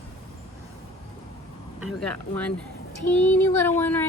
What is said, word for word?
I've got one teeny little one right